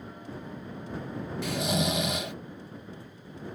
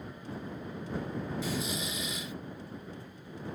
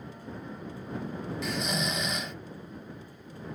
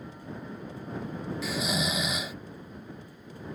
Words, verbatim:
(no speech)